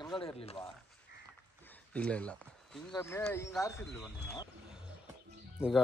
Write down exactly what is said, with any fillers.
ಹೊರಗಡೆ ಇರಲಿಲ್ವಾ? ಇಲ್ಲ ಇಲ್ಲ ಹಿಂಗ ಮೇ ಹಿಂಗೆ ಆರಿಸಿರ್ಲಿಲ್ವ ನೀನು? ಈಗ